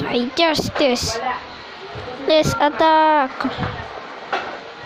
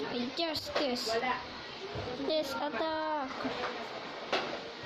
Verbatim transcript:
I just this. Let's attack.